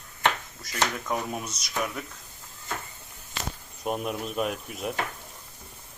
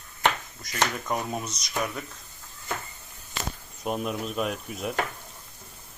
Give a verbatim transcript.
Bu şekilde kavurmamızı çıkardık. Soğanlarımız gayet güzel.